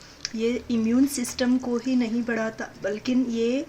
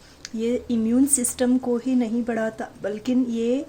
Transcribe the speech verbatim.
ये immune system को ही नहीं बढ़ाता बल्कि ये